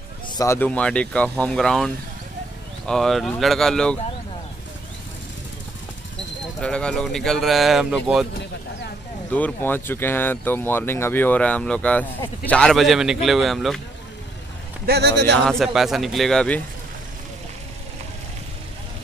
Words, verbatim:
साधु माडी का home ground और लड़का लोग लड़का लोग निकल रहा है। हम लोग बहुत दूर पहुंच चुके हैं, तो मॉर्निंग अभी हो रहा है। हम लोग का चार बजे में निकले हुए हम लोग, और यहाँ से पैसा निकलेगा अभी।